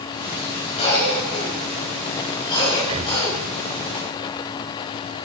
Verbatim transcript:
(no speech)